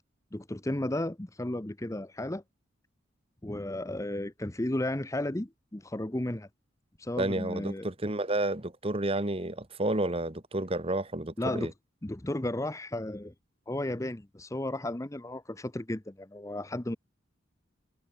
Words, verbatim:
دكتور تنما ده دخل له قبل كده حالة، وكان في ايده يعني الحالة دي وخرجوه منها بسبب ثانية، هو ان. دكتور تنما ده دكتور يعني أطفال ولا دكتور جراح ولا لا دكتور دك... إيه؟ دكتور جراح. آه، هو ياباني بس هو راح ألمانيا لأن هو كان شاطر جدا، يعني هو حد